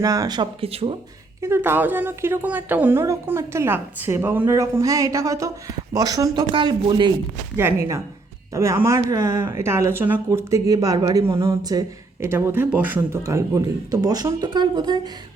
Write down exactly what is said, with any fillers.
না সব কিছু, কিন্তু তাও যেন কীরকম একটা অন্যরকম একটা লাগছে বা অন্যরকম। হ্যাঁ, এটা হয়তো বসন্তকাল বলেই জানি না, তবে আমার এটা আলোচনা করতে গিয়ে বারবারই মনে হচ্ছে এটা বোধহয় বসন্তকাল বলেই। তো বসন্তকাল বোধহয়